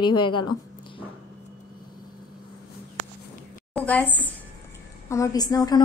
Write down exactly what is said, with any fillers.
হয়ে গেল। ও গাইস আমার বিছনা ওঠানো